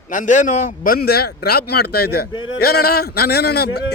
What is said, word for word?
ನಂದೇನು ಬಂದೆ ಡ್ರಾಪ್ ಮಾಡ್ತಾ ಇದ್ದೆ ಏನಣ್ಣ ನಾನೇನಣ್ಣ